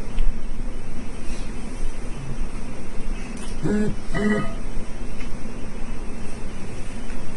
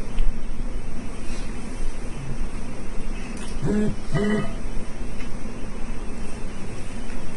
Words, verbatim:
Mm-hmm.